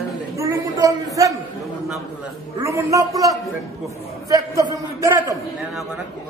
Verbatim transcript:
du lu mu doon fenn. lu mu napp la. lu mu napp la. fekk ko fi fekk ko fi mu deretam. nee naa ko nag.